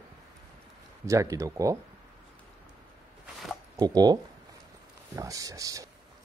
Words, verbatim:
邪気どこ？ここ？よしよし。